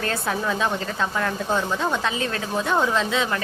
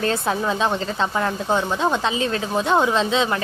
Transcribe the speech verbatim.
அப்படியே சன் வந்து அவங்க கிட்ட தப்பா நடந்துக்க வரும்போது அவங்க தள்ளி விடும்போது அவர் வந்து